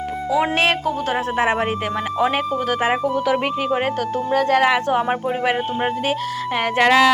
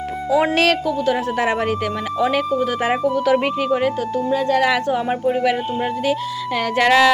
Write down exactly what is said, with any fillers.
অনেক কবুতর আছে তারা বাড়িতে, মানে অনেক কবুতর, তারা কবুতর বিক্রি করে। তো তোমরা যারা আছো আমার পরিবারে, তোমরা যদি যারা